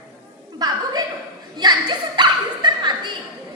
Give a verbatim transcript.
बाबू यांची सुद्धा हीच तर माती.